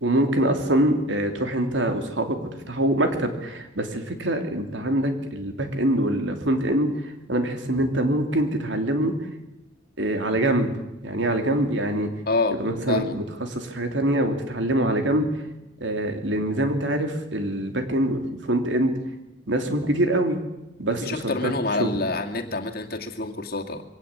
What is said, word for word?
وممكن اصلا آه، تروح انت واصحابك وتفتحوا مكتب. بس الفكره انت عندك الباك اند والفرونت اند، انا بحس ان انت ممكن تتعلمه آه، على جنب. يعني ايه على جنب؟ يعني تبقى اه مثلا فاهم. متخصص في حاجه تانية وتتعلمه على جنب. آه، لان زي ما انت عارف الباك اند والفرونت اند ناسهم كتير قوي، بس مفيش اكتر قصاد منهم ضغط على ال... شغل. على النت عامه، انت تشوف لهم كورسات اه.